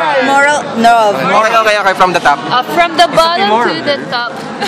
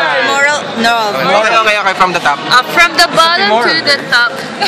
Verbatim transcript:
Moral? No. Moral kaya kayo from the top? Uh, from the bottom to the top.